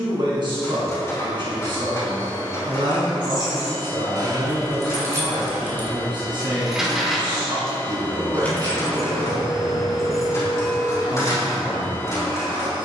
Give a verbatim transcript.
Way to start, which is uh, allowing the options to say stop the